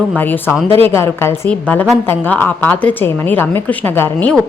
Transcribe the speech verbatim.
మరియు సౌందర్య గారు కలిసి బలవంతంగా ఆ పాత్ర చేయమని రమ్యకృష్ణ గారిని